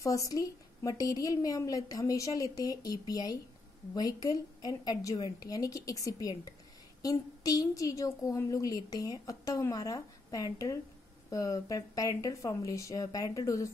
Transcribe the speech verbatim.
Firstly material में हम ले, हमेशा लेते हैं एपीआई, व्हीकल एंड एडजुवेंट यानी कि एक्सिपिएंट। इन तीन चीज़ों को हम लोग लेते हैं और तब हमारा parental parental formulation parental doses